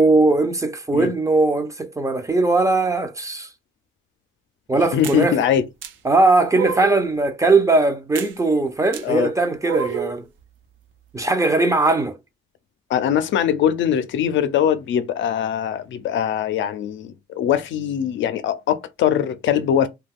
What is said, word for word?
وامسك في مم. ودنه وامسك في مناخيره ولا ولا في الكنافه. عادي. اه كأن فعلا كلبه بنته، فاهم؟ هي اللي اه تعمل كده يعني، مش حاجه غريبه عنه. انا أنا اسمع ان الجولدن ريتريفر دوت بيبقى بيبقى يعني وفي، يعني أ- اكتر كلب وفي